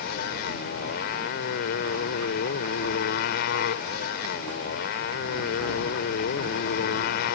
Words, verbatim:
(no speech)